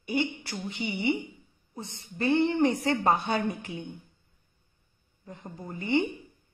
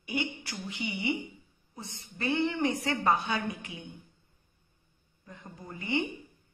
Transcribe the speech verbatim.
एक चूही उस बिल में से बाहर निकली। वह बोली,